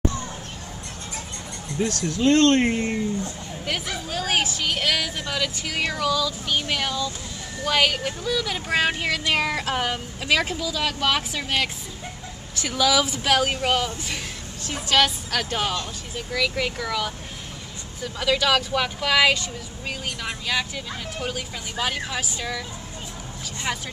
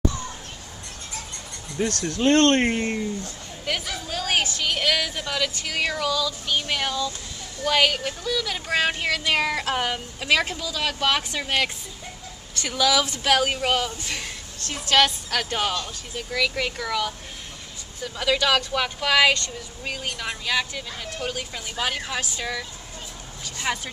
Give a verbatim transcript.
This is Lily. This is Lily. She is about a two-year-old female, white, with a little bit of brown here and there, um, American Bulldog Boxer mix. She loves belly rubs. She's just a doll. She's a great, great girl. Some other dogs walked by. She was really non-reactive and had totally friendly body posture. She passed her